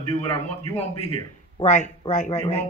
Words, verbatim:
do what I want, you won't be here. Right, right, right, you right.